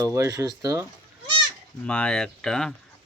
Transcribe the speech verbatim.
সবাই সুস্থ। মা একটা